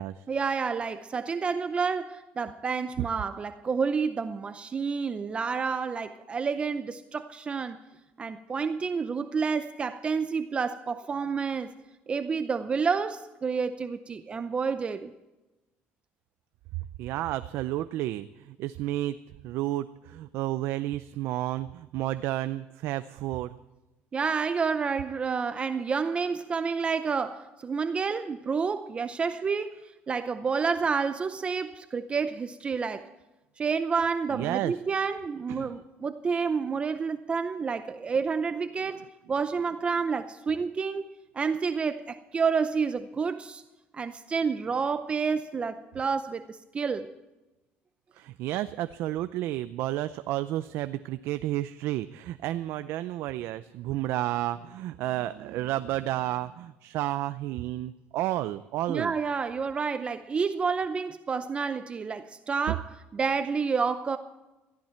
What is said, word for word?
Yeah, yeah, like Sachin Tendulkar, the benchmark, like Kohli, the machine, Lara, like elegant destruction and pointing ruthless captaincy plus performance, A B the Willers, creativity embodied. Yeah, absolutely. Smith, Root, uh, Valley, Swan, Modern, Fab Four. Yeah, you're right. Uh, and young names coming like uh, Suman Gill, Brooke, Yashashvi, like uh, bowlers are also shaped cricket history like Shane Warne, the Yes, magician, Mu- Muthe Murathan, like eight hundred wickets, Washim Akram, like swing king, M C Great accuracy is a goods, and Stin raw pace, like plus with skill. yes, absolutely. Bowlers also shaped cricket history and modern warriors. Bumrah, uh, Rabada, Shaheen, all, all. Yeah, yeah, you're right. Like each bowler brings personality, like Stark, Deadly Yorker.